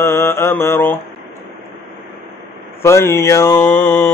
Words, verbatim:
أمره فلينظر